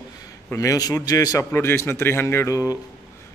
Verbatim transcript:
ఇప్పుడు మేము షూట్ చేసి అప్లోడ్ చేసిన త్రీ హండ్రెడ్